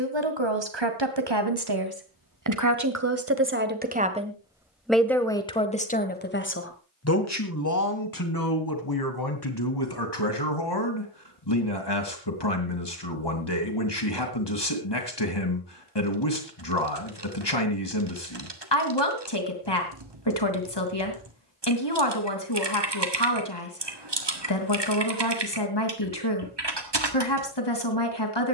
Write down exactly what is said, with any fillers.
Two little girls crept up the cabin stairs and, crouching close to the side of the cabin, made their way toward the stern of the vessel. "Don't you long to know what we are going to do with our treasure hoard?" Lena asked the Prime Minister one day when she happened to sit next to him at a whist drive at the Chinese embassy. "I won't take it back," retorted Sylvia, "and you are the ones who will have to apologize." Then what the little darky said might be true. Perhaps the vessel might have other